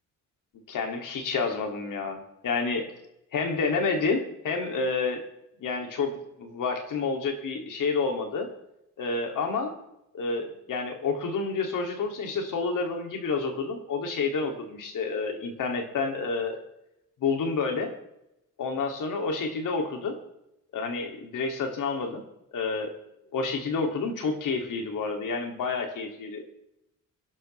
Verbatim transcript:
Kendim hiç yazmadım ya. Yani hem denemedim hem e, yani çok vaktim olacak bir şey de olmadı. E, ama e, yani okudum diye soracak olursan işte Solo Leveling'i biraz okudum. O da şeyden okudum işte e, internetten e, buldum böyle. Ondan sonra o şekilde okudum. Hani direkt satın almadım. E, o şekilde okudum. Çok keyifliydi bu arada. Yani bayağı keyifliydi.